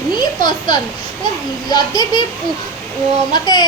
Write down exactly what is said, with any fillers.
ହିଁ ପସନ୍ଦ। ଯଦି ବି ମୋତେ